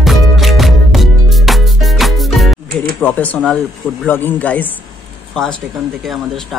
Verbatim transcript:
Very professional food blogging guys. First এখান থেকে আমাদের স্টার্ট